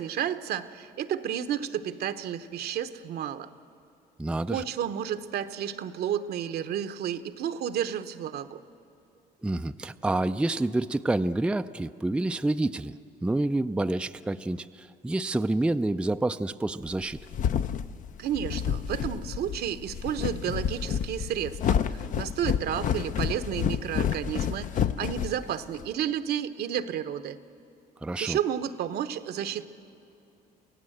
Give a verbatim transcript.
снижается, это признак, что питательных веществ мало. Надо же. Почва может стать слишком плотной или рыхлой и плохо удерживать влагу. Мгм. А если в вертикальной грядке появились вредители, ну или болячки какие-нибудь, есть современные и безопасные способы защиты? Конечно, в этом случае используют биологические средства, настои трав или полезные микроорганизмы. Они безопасны и для людей, и для природы. Хорошо. Еще могут помочь защитить